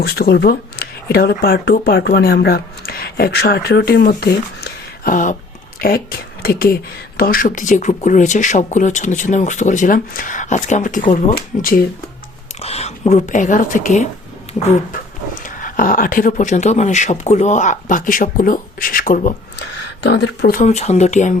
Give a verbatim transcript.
মুখস্থ করব। এটা হলো পার্ট টু। পার্ট ওয়ানে আমরা একশো আঠেরোটির মধ্যে এক থেকে দশ অব্দি যে গ্রুপগুলো রয়েছে সবগুলো ছন্দ ছন্দে মুখস্থ করেছিলাম। আজকে আমরা কি করব যে গ্রুপ এগারো থেকে গ্রুপ আঠেরো পর্যন্ত মানে সবগুলো বাকি সবগুলো শেষ করব। তো আমাদের প্রথম ছন্দটি আমি